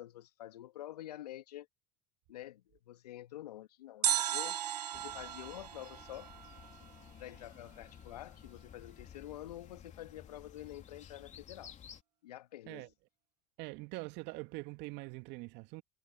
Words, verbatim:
você fazia uma prova e a média, né, você entra ou não. Aqui não, você fazia uma prova só para entrar para a particular, que você fazia no terceiro ano, ou você fazia a prova do Enem para entrar na federal. E apenas. É, é então, você tá, eu perguntei mais, entrei nesse assunto,